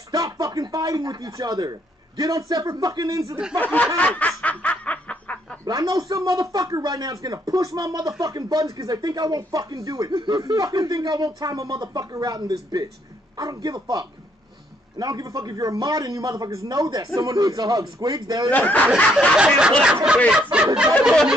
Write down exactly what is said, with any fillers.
Stop fucking fighting with each other. Get on separate fucking ends of the fucking couch. But I know some motherfucker right now is gonna push my motherfucking buttons because they think I won't fucking do it. They fucking think I won't time a motherfucker out in this bitch. I don't give a fuck. And I don't give a fuck if you're a mod and you motherfuckers know that. Someone needs a hug. Squigs, there it is.